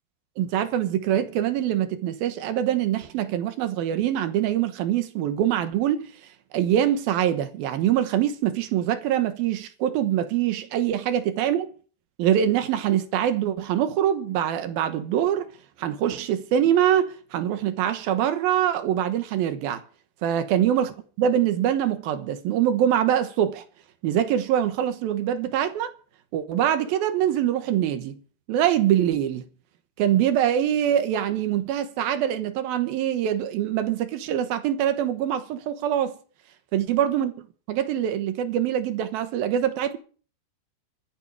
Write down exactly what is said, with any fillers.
أنتِ عارفة من الذكريات كمان اللي ما تتنساش أبدًا، إن إحنا كان وإحنا صغيرين عندنا يوم الخميس والجمعة دول أيام سعادة، يعني يوم الخميس ما فيش مذاكرة، ما فيش كُتب، ما فيش أي حاجة تتعمل، غير إن إحنا هنستعد وهنخرج بع بعد الضهر، هنخش السينما، هنروح نتعشى برّه، وبعدين هنرجع. فكان يوم الخميس ده بالنسبة لنا مُقدّس. نقوم الجمعة بقى الصبح نذاكر شوية ونخلّص الواجبات بتاعتنا، وبعد كده بننزل نروح النادي لغاية بالليل. كان بيبقى إيه، يعني منتهى السعادة، لإن طبعًا إيه، يا د ما بنذاكرش إلا ساعتين تلاتة يوم الجمعة الصبح وخلاص. فدي برضه من الحاجات اللي اللي كانت جميلة جدًا. إحنا أصل الأجازة بتاعتنا